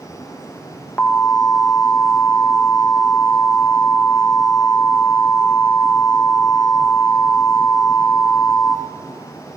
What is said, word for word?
(no speech)